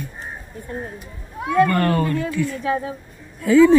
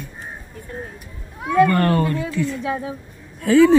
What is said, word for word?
ज्यादा है ही नहीं।